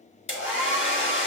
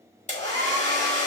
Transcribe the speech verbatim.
(no speech)